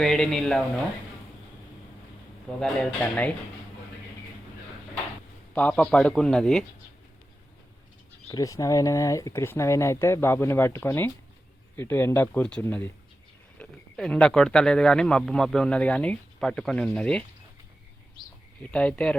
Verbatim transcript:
వేడి నీళ్ళను పొగలు వెళ్తున్నాయి. పాప పడుకున్నది. కృష్ణవేణి కృష్ణవేణి అయితే బాబుని పట్టుకొని ఇటు ఎండ కూర్చున్నది. ఎండ కొడతలేదు కానీ మబ్బు మబ్బు ఉన్నది కానీ పట్టుకొని ఉన్నది. ఇటైతే